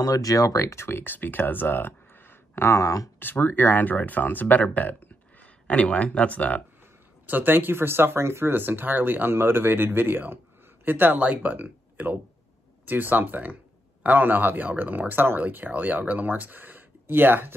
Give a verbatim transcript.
download jailbreak tweaks because, uh, I don't know, just root your Android phone. It's a better bet. Anyway, that's that. So thank you for suffering through this entirely unmotivated video. Hit that like button. It'll do something. I don't know how the algorithm works. I don't really care how the algorithm works. Yeah.